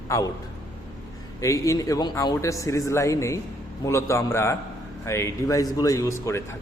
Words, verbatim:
Out. এই in এবং আউটের সিরিজ লাইনেই মূলত আমরা এই ডিভাইসগুলো ইউজ করে থাকি।